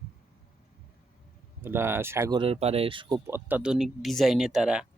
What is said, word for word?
ওরা সাগরের পাড়ে খুব অত্যাধুনিক ডিজাইনে তারা